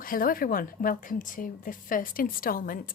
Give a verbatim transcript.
Hello everyone, welcome to the first instalment